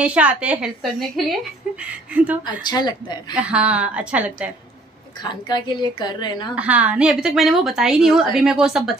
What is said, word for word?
हमेशा आते हैं हेल्प करने के लिए तो अच्छा लगता है। हाँ अच्छा लगता है, खानका के लिए कर रहे हैं ना। हाँ नहीं अभी तक मैंने वो बताई नहीं हूँ, अभी मेरे को सब बता